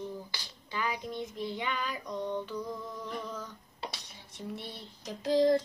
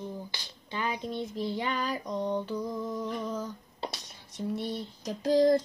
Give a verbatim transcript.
Derdimiz bir yer oldu. Şimdi köpür